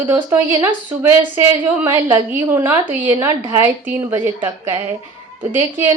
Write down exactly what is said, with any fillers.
तो दोस्तों ये ना सुबह से जो मैं लगी हूँ ना, तो ये ना ढाई तीन बजे तक का है। तो देखिए